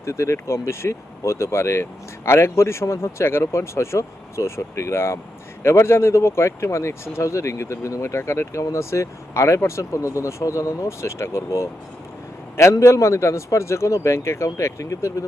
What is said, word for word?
ভিত্তিতে রেট কম বেশি হতে পারে। আর এক ভরি সমান হচ্ছে এগারো পয়েন্ট ছয়শো চৌষট্টি গ্রাম। এবার জানিয়ে দেবো কয়েকটি মানি এক্সচেঞ্জ হাউসের ইঙ্গিতের বিনিময়ে টাকা রেট কেমন আছে, আড়াই পার্সেন্ট পণ্য সহ জানানোর চেষ্টা করব। এনবিএল মানি ট্রান্সফার যে কোনো ব্যাংক অ্যাকাউন্টে এক রিঙ্গিতের